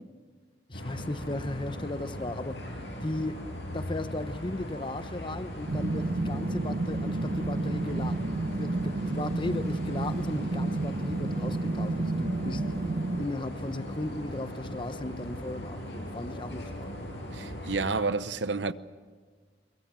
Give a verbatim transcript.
Ich weiß nicht, welcher Hersteller das war, aber die, da fährst du eigentlich wie in die Garage rein und dann wird die ganze Batterie, anstatt die Batterie geladen, wird, die Batterie wird nicht geladen, sondern die ganze Batterie wird ausgetauscht. Also du bist innerhalb von Sekunden wieder auf der Straße mit einem vollen Akku. Fand ich auch noch spannend. Ja, aber das ist ja dann halt